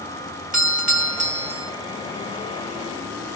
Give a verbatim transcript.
(no speech)